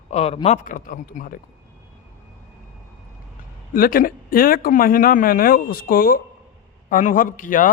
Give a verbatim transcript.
और माफ़ करता हूँ तुम्हारे को। लेकिन एक महीना मैंने उसको अनुभव किया